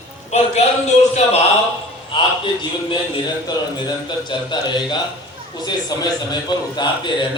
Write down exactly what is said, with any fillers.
पर कर्म दोष का भाव आपके जीवन में निरंतर और निरंतर चलता रहेगा, उसे समय समय पर उतारते रहना।